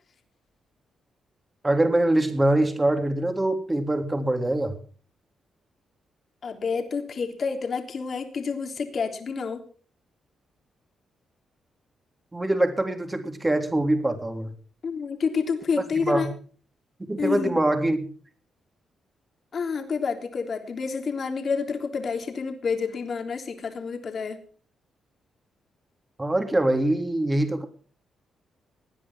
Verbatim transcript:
अगर मैंने लिस्ट बनानी स्टार्ट कर दी ना तो पेपर कम पड़ जाएगा। अबे तू फेंकता इतना क्यों है कि जो मुझसे कैच भी ना हो। मुझे लगता भी नहीं तुझसे कुछ कैच हो भी पाता होगा। हम्म, क्योंकि तू बस फेंकता ही इतना है। दिमाग, तेरे पास हम्म, दिमाग ही नहीं। हाँ कोई बात नहीं, कोई बात नहीं, बेइज्जती मारने के लिए तो तेरे को पैदाइशी तूने बेइज्जती मारना सीखा था, मुझे पता है। और क्या भाई, यही तो